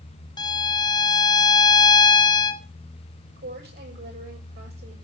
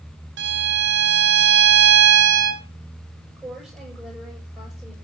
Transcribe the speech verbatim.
Coarse and glittering frosting